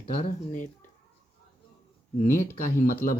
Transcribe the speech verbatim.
internet net का ही मतलब